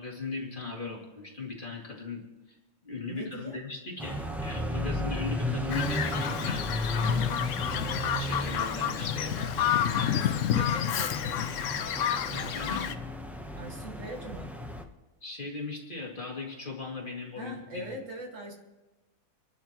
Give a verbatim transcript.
Magazinde bir tane haber okumuştum. Bir tane kadın, ünlü bir kadın demişti ki, magazinde ünlü bir kadın demişti şey demişti ya, dağdaki çobanla benim boyum. Evet evet Ayşe.